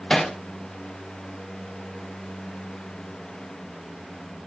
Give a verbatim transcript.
(no speech)